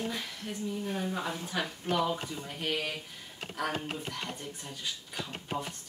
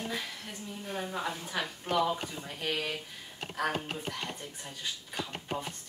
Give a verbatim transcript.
Is mean that I'm not having time to vlog, do my hair, and with the headaches I just can't be bothered to